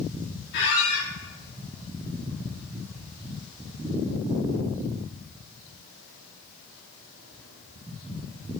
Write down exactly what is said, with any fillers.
(no speech)